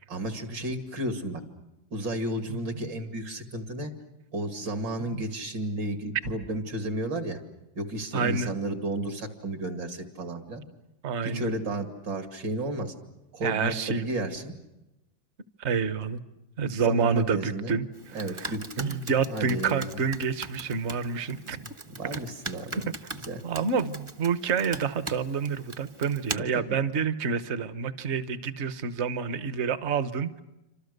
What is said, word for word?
Ama çünkü şeyi kırıyorsun bak. Uzay yolculuğundaki en büyük sıkıntı ne? O zamanın geçişinle ilgili problemi çözemiyorlar ya. Yok işte Aynen. insanları dondursak da mı göndersek falan filan. Hiç Aynen. öyle daha dark şeyin olmaz. Ya her Koordinatları şey. girersin. Eyvallah. E, Zaman Zamanı da makinesinde. büktün. Evet, büktün. Yattın, Aynen öyle. kalktın, geçmişin, varmışın. Varmışsın abi. Güzel. Ama bu hikaye daha dallanır budaklanır ya. Ya ben derim ki mesela makineyle gidiyorsun, zamanı ileri aldın.